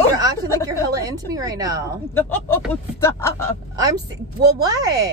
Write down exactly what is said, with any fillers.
You're acting like you're hella into me right now. No, stop. I'm, well, what?